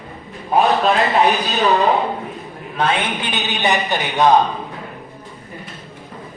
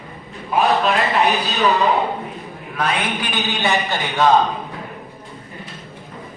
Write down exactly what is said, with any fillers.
और current I zero ninety degree lag करेगा।